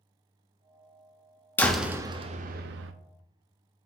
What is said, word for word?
(no speech)